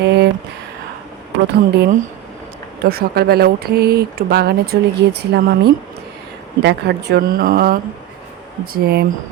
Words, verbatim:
প্রথম দিন তো সকালবেলা উঠেই একটু বাগানে চলে গিয়েছিলাম আমি দেখার জন্য যে